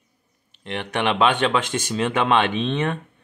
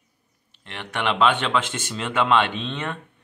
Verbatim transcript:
Está é, na base de abastecimento da Marinha